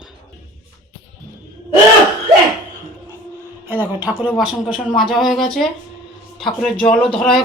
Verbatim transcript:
এই দেখো ঠাকুরের বাসন কোসন মাজা হয়ে গেছে, ঠাকুরের জলও ধরা